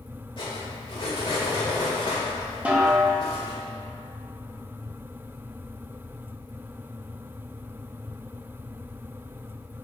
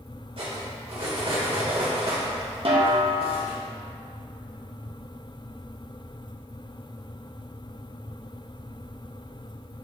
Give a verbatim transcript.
(no speech)